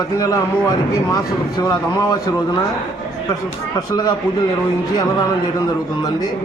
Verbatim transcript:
ప్రతి నెల అమ్మవారికి మాస శివరాత్రి అమావాస్య రోజున స్పెషల్ స్పెషల్గా పూజలు నిర్వహించి అన్నదానం చేయడం జరుగుతుందండి.